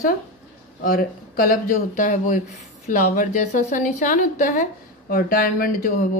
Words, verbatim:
सा, और कलब जो होता है वो एक फ्लावर जैसा सा निशान होता है, और डायमंड जो है वो